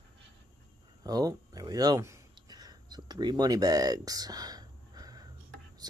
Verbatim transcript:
Oh, there we go. So three money bags. So